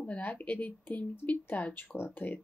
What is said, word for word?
olarak erittiğimiz bitter çikolatayı